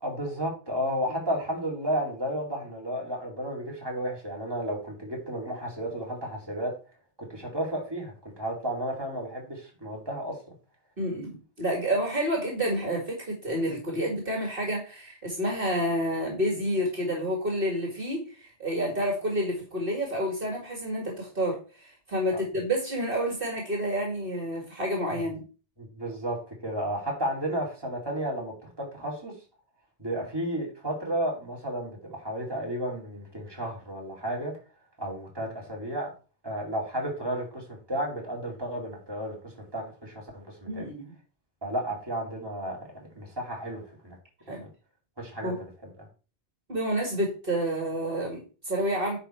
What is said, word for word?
اه بالظبط. اه وحتى الحمد لله يعني ده يوضح ان لا, لا ربنا ما بيجيبش حاجه وحشه. يعني انا لو كنت جبت مجموع حاسبات ودخلت حاسبات كنت مش هتوفق فيها، كنت هطلع ان انا فعلا ما بحبش موادها اصلا. امم لا، ج- هو حلوة جدا ح- فكرة ان الكليات بتعمل حاجة اسمها بيزير كده، اللي هو كل اللي فيه، يعني تعرف كل اللي في الكلية في اول سنة بحيث ان انت تختار، فما اه تتدبسش من اول سنة كده يعني في حاجة معينة. بالظبط كده. آه، حتى عندنا في سنه تانية لما بتختار تخصص بيبقى في فتره مثلا بتبقى حوالي تقريبا يمكن شهر ولا حاجه او ثلاث اسابيع. آه، لو حابب تغير القسم بتاعك بتقدم طلب انك تغير القسم بتاعك وتخش مثلا قسم تاني. امم فلا في عندنا يعني مساحة حلوة في إنك يعني تخش حاجة أنت بتحبها. بمناسبة آه، ثانوية عامة